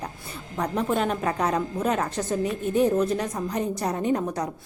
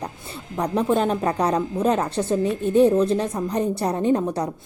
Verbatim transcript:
పద్మపురాణం ప్రకారం ముర రాక్షసుని ఇదే రోజున సంహరించారని నమ్ముతారు.